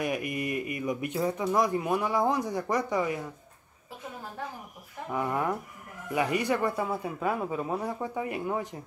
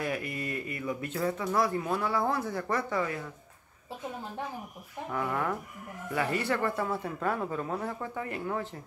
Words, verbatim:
Y, y los bichos estos no, Simón a las once se acuesta, vieja. Porque lo mandamos a acostar. Ajá. La G se acuesta más temprano, pero Mono se acuesta bien noche.